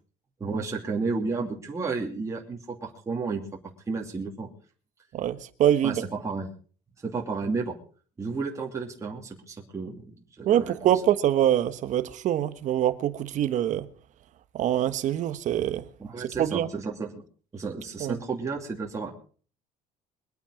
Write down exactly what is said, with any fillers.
Ouais, chaque année ou bien, bah, tu vois, il y a une fois par trois mois, une fois par trimestre, ils le font. Ouais, c'est pas Ouais, évident. c'est pas pareil. C'est pas pareil, mais bon, je voulais tenter l'expérience, c'est pour ça que j'avais Ouais, pourquoi pas, répondu. ça va, ça va être chaud, hein. Tu vas voir beaucoup de villes euh, en un séjour, c'est, Ouais, c'est c'est trop ça, bien. c'est ça, c'est ça. Ça, ça, c'est Ouais. trop bien, c'est ça va.